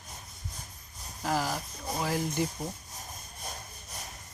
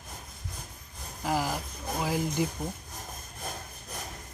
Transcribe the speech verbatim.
at oil depot.